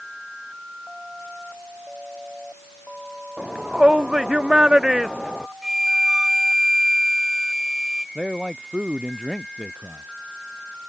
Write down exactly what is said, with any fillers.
Oh, the humanities! They're like food and drink, they cry.